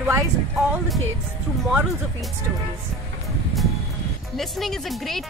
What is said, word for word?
Advise all the kids through morals of each stories. Listening is a great